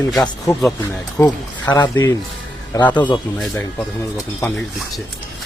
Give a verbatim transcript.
গাছ খুব যত্ন নেয়, খুব সারাদিন রাতেও যত্ন নেয়। দেখেন কত সুন্দর যত্ন, পানি দিচ্ছে।